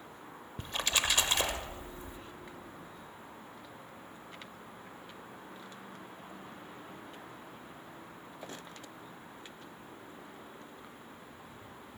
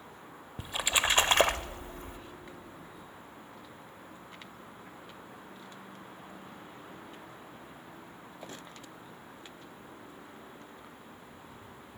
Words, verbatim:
(no speech)